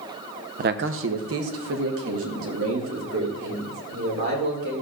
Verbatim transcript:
Rakashi, the feast for the occasion, is arranged with great pains, and the arrival of Genki